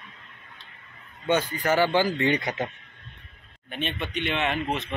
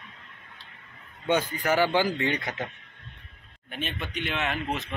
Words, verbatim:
बस इशारा बंद, भीड़ खत्म। धनिया की पत्ती ले आया, गोश्त